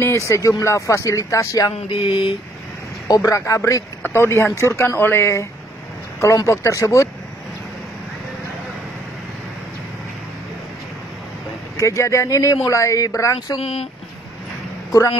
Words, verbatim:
Ini sejumlah fasilitas yang diobrak-abrik atau dihancurkan oleh kelompok tersebut. Kejadian ini mulai berlangsung kurang